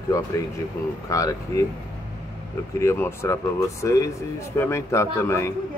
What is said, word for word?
que eu aprendi com um cara aqui. Eu queria mostrar pra vocês e experimentar também.